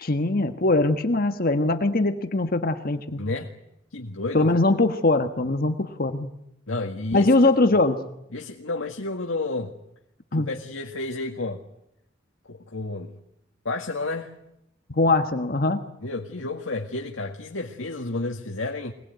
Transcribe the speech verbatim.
Tinha, pô, era um timaço, velho. Não dá pra entender por que que não foi pra frente, né? né? Que Pelo doido, menos velho. não por fora, pelo menos não por fora. Não, e Mas e esse, os outros jogos? esse, não, mas esse jogo do, que o P S G fez aí com, com, com o Arsenal, né? Com o Arsenal, aham. Meu, que jogo foi aquele, cara? Que defesas os goleiros fizeram, hein?